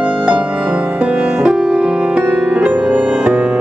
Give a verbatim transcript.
(no speech)